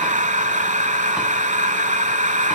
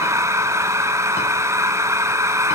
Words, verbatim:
(no speech)